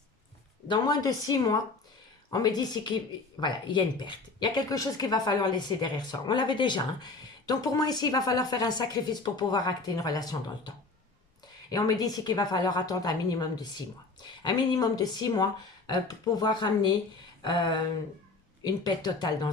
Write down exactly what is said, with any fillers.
dans moins de six mois, on me dit qu'il voilà, il y a une perte. Il y a quelque chose qu'il va falloir laisser derrière soi. On l'avait déjà. Hein. Donc pour moi ici, il va falloir faire un sacrifice pour pouvoir acter une relation dans le temps. Et on me dit ici qu'il va falloir attendre un minimum de six mois. Un minimum de six mois euh, pour pouvoir ramener euh, une paix totale dans